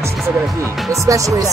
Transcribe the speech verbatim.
These are going to be, especially